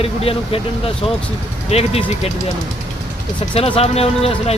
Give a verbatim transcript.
ਗੁੜੀਆਂ ਨੂੰ ਖੇਡਣ ਦਾ ਸ਼ੌਕ ਸੀ, ਦੇਖਦੀ ਸੀ ਖੇਡਦਿਆਂ ਨੂੰ, ਤੇ ਸਕਸੇਨਾ ਸਾਹਿਬ ਨੇ ਉਹਨੂੰ ਇਸ